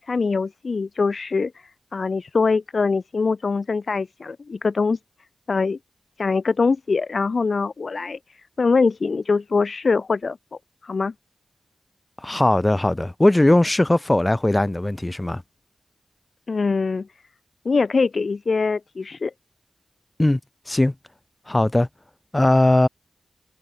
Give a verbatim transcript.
猜谜游戏就是啊、你说一个你心目中正在想一个东西，呃，讲一个东西，然后呢，我来问问题，你就说是或者否，好吗？好的，好的，我只用是和否来回答你的问题是吗？嗯，你也可以给一些提示。嗯，行，好的。呃，